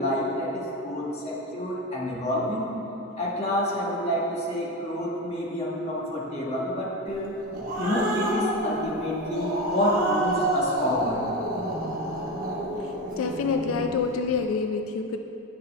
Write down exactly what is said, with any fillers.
life that is both secure and evolving. At last, I would like to say growth may be uncomfortable, but uh, you know, it is ultimately what moves us forward. Definitely, I totally agree with you.